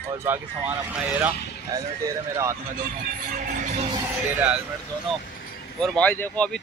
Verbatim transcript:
और बाकी सामान अपना ये रहा, हेलमेट ये रहा मेरा हाथ में दोनों, ये रहा हेलमेट दोनों। और भाई देखो अभी